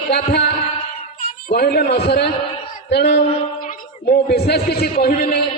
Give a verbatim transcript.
कथा कहले न सरे तेणु मु विशेष किसी कहबी नहीं।